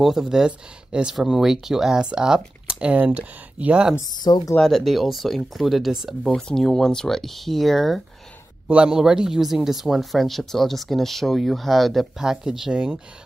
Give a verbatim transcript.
Both of this is from Wake Your Ass Up. And yeah, I'm so glad that they also included this, both new ones right here. Well, I'm already using this one, Friendship, so I'm just going to show you how the packaging